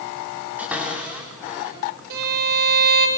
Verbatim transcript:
(no speech)